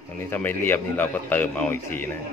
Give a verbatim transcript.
ตรงนี้ถ้าไม่เรียบนี่เราก็เติมเอาอีกทีนะ